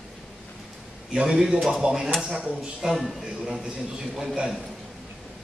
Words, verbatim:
y ha vivido bajo amenaza constante durante ciento cincuenta años.